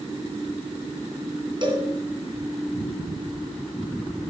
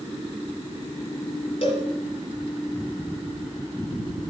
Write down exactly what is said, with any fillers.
(no speech)